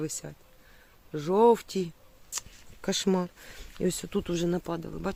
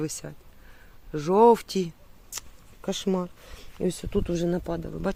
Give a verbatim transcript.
висять. Жовті. Кошмар. І ось тут вже нападали. Бачите?